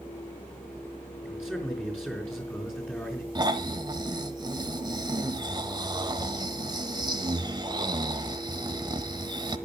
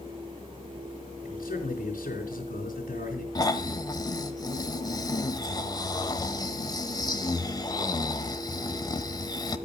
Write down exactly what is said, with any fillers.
It would certainly be absurd to suppose that there are any...